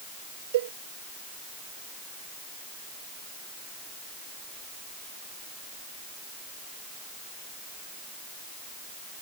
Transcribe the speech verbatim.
(no speech)